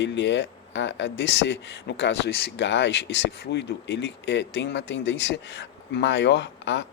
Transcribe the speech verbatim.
ele é a, a descer. No caso, esse gás, esse fluido, ele é, tem uma tendência maior a